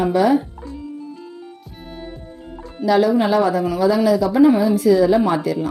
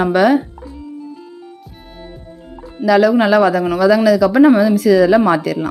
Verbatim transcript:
நம்ம இந்த அளவுக்கு நல்லா வதங்கணும். வதங்கினதுக்கப்புறம் நம்ம வந்து மிக்ஸி ஜாரில் மாற்றிடலாம்.